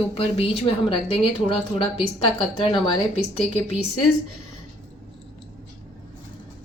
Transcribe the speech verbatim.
ऊपर बीच में हम रख देंगे थोड़ा थोड़ा पिस्ता कतरन, हमारे पिस्ते के पीसेस।